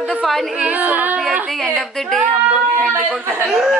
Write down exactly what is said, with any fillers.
The fun is so I think end of the day हम लोग मेंढक खत्म